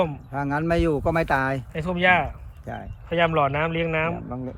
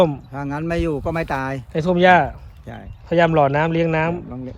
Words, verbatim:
ถ้างั้นไม่อยู่ก็ไม่ตายไก่ส้มหญ้าใช่พยายามหล่อน้ำเลี้ยงน้ำ